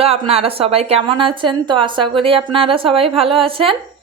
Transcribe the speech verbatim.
আপনারা সবাই কেমন আছেন? তো আশা করি আপনারা সবাই ভালো আছেন।